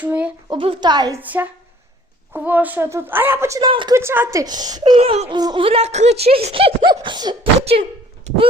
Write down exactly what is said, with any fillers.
обертається. Хороша тут. А я починала кричати. Вона кричить. Потім